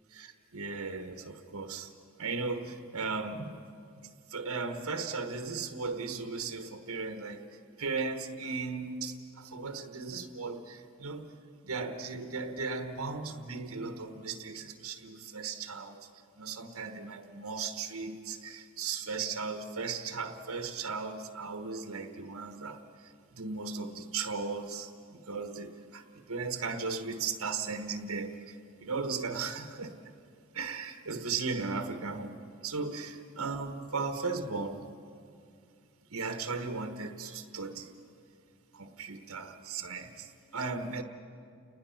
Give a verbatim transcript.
Yes, of course. And you know, um, f- um, first child. There's this word they used to always say for parents, like parents in. I forgot. it, There's this word. You know, they are they, they, are- they are bound to make a lot of mistakes, especially with first child. You know, sometimes they might be more strict. First child, first child, first child are always like the ones that do most of the chores because the, the parents can't just wait to start sending them. You know those kind of especially in an African home. So, um, for our firstborn, he actually wanted to study computer science. Um,